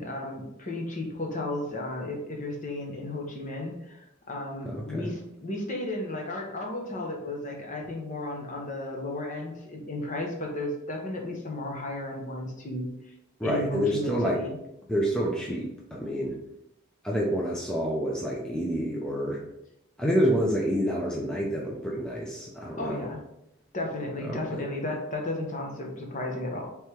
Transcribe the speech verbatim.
um, pretty cheap hotels uh, if, if you're staying in, in Ho Chi Minh. Um, we Okay. we stayed in like our, our hotel. It was like I think more on, on the lower end in, in price, but there's definitely some more higher end ones too in Right, Ho and they're Chi Minh still like City. they're so cheap. I mean, I think one I saw was like eighty or I think there's one that's like eighty dollars a night that looked pretty nice. I don't Oh know. yeah, definitely, Um, definitely. That that doesn't sound su- surprising at all.